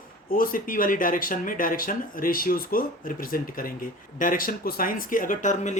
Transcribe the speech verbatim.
ओ से पी वाली डायरेक्शन में डायरेक्शन रेशियोज को रिप्रेजेंट करेंगे। डायरेक्शन कोसाइंस के अगर टर्म में